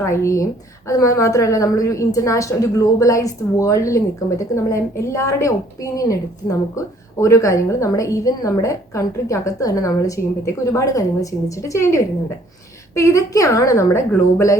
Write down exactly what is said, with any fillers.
Try ചെയ്യും. അത് മാത്രമല്ല നമ്മളൊരു ഇൻ്റർനാഷണൽ ഒരു ഗ്ലോബലൈസ്ഡ് വേൾഡിൽ നിൽക്കുമ്പോഴത്തേക്ക് നമ്മൾ എല്ലാവരുടെയും ഒപ്പീനിയൻ എടുത്ത് നമുക്ക് ഓരോ കാര്യങ്ങൾ നമ്മുടെ ഈവൻ നമ്മുടെ കൺട്രിക്കകത്ത് തന്നെ നമ്മൾ ചെയ്യുമ്പോഴത്തേക്ക് ഒരുപാട് കാര്യങ്ങൾ ചിന്തിച്ചിട്ട് ചെയ്യേണ്ടി വരുന്നുണ്ട്. അപ്പോൾ ഇതൊക്കെയാണ് നമ്മുടെ ഗ്ലോബലൈസ്